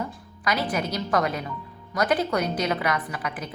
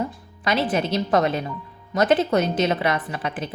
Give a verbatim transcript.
పని జరిగింపవలెను. మొదటి కొరింథీయులకు రాసిన పత్రిక